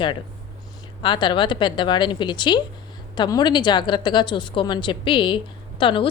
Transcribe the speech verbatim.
వచ్చాడు. ఆ తర్వాత పెద్దవాడిని పిలిచి తమ్ముడిని జాగ్రత్తగా చూసుకోమని చెప్పి తనువు